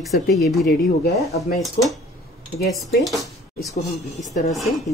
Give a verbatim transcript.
देख सकते हैं ये भी रेडी हो गया है। अब मैं इसको गैस पे इसको हम इस तरह से